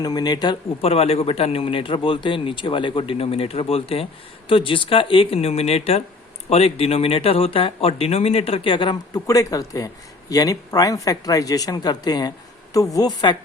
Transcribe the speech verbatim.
Numerator, ऊपर वाले को बेटा न्यूमिनेटर बोलते हैं, नीचे वाले को डिनोमिनेटर बोलते हैं। तो जिसका एक न्यूमिनेटर और एक डिनोमिनेटर होता है और डिनोमिनेटर के अगर हम टुकड़े करते हैं यानी प्राइम फैक्टराइजेशन करते हैं तो वो फैक्ट